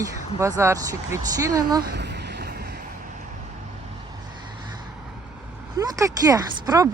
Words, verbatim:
Базарчик відчинено. Ну таке, спробуємо.